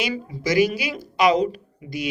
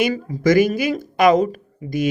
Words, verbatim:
in bringing out the